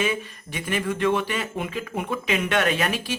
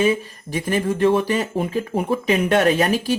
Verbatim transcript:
जितने भी उद्योग होते हैं उनके उनको टेंडर है, यानी कि